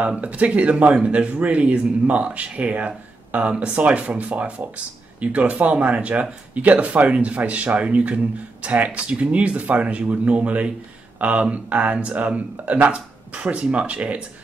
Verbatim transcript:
Um, particularly at the moment, there really isn't much here um, aside from Firefox. You've got a file manager, you get the phone interface shown, you can text, you can use the phone as you would normally, um, and, um, and that's pretty much it.